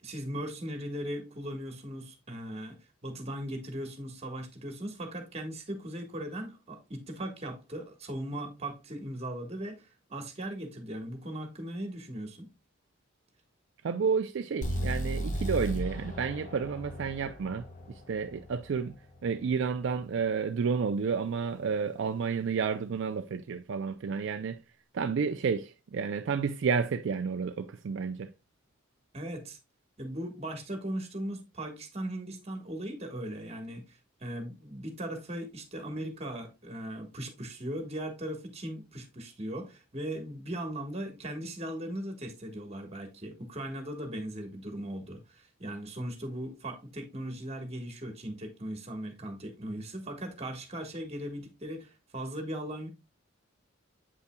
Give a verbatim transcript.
Siz mercenary'leri kullanıyorsunuz, e, batıdan getiriyorsunuz, savaştırıyorsunuz. Fakat kendisi de Kuzey Kore'den ittifak yaptı, savunma paktı imzaladı ve asker getirdi. Yani bu konu hakkında ne düşünüyorsun? Ha bu o işte şey yani ikili oynuyor yani. Ben yaparım ama sen yapma. İşte atıyorum e, İran'dan e, drone alıyor ama e, Almanya'nın yardımına laf ediyor falan filan. Yani tam bir şey yani tam bir siyaset yani orada o kısım bence. Evet. E, bu başta konuştuğumuz Pakistan-Hindistan olayı da öyle. Yani e, bir tarafı işte Amerika e, pışpışlıyor, diğer tarafı Çin pışpışlıyor ve bir anlamda kendi silahlarını da test ediyorlar belki. Ukrayna'da da benzer bir durum oldu. Yani sonuçta bu farklı teknolojiler gelişiyor. Çin teknolojisi, Amerikan teknolojisi. Fakat karşı karşıya gelebildikleri fazla bir alan